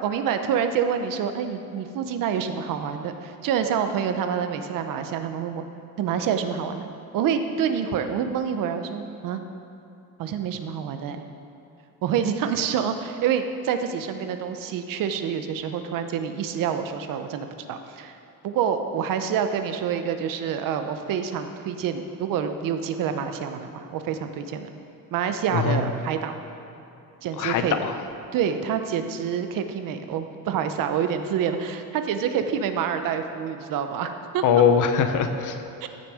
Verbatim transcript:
我明白，突然间问你说，哎，你你附近那有什么好玩的？就很像我朋友他们每次来马来西亚，他们问我，在马来西亚有什么好玩的？我会顿一会儿，我会懵一会儿，我说啊，好像没什么好玩的哎。我会这样说，因为在自己身边的东西，确实有些时候突然间你一时要我说出来，我真的不知道。不过我还是要跟你说一个，就是呃，我非常推荐，如果你有机会来马来西亚玩的话，我非常推荐的。马来西亚的海岛，简直可以，对，它简直可以媲美。我不好意思啊，我有点自恋了，它简直可以媲美马尔代夫，你知道吗？哦。